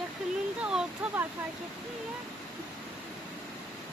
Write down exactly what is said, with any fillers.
Yakınında olta var, fark ettin mi?